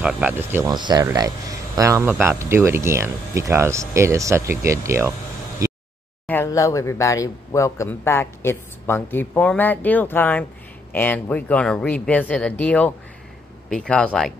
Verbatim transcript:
Talked about this deal on Saturday. Well, I'm about to do it again because it is such a good deal. You Hello, everybody. Welcome back. It's Funky Format Deal time, and we're going to revisit a deal because I